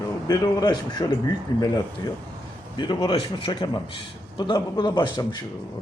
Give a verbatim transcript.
Biri uğraşmış, şöyle büyük bir melatlıyor. Biri uğraşmış, çökememiş. Bu da, bu da başlamış.